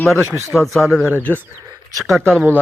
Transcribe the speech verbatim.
Bunları da şimdi sağlı vereceğiz. Çıkartalım onları.